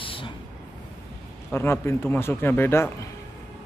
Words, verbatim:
karena pintu masuknya beda.